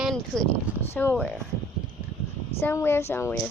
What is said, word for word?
and hoodie somewhere. Somewhere, somewhere.